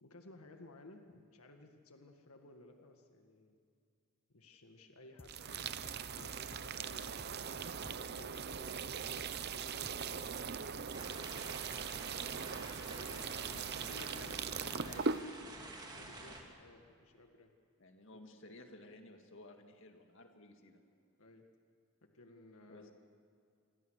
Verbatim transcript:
ممكن اسمع حاجات معينة، مش عارف دي تتصنف راب ولا لأ، بس يعني مش مش أي حاجة. مش راب راب. يعني هو مش سريع في الاغاني، بس هو اغاني حلوه، انا عارفه ليجاسي ده. أيوة لكن بس